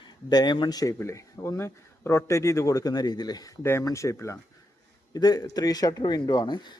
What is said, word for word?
Diamond ഷേപ്പിൽ ഒന്ന് rotate ചെയ്ത് കൊടുക്കുന്ന രീതിയിൽ ഡയമണ്ട് ഷേപ്പിലാണ്. ഇത് ത്രീ ഷട്ടർ വിൻഡോ ആണ്.